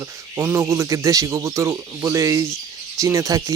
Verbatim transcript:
অন্যগুলোকে দেশি কবুতর বলে চিনে থাকি।